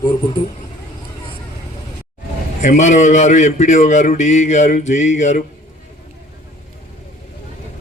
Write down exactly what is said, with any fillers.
కోరుకుంటూ ఎంఆర్ఓ గారు, ఎంపీడీఓ గారు, డిఈ గారు, జేఈ గారు,